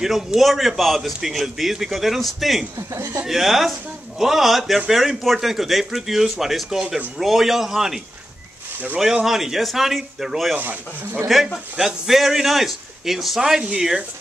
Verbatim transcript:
You don't worry about the stingless bees because they don't sting. Yes? But they're very important because they produce what is called the royal honey. The royal honey. Yes, honey? The royal honey. Okay? That's very nice. Inside here,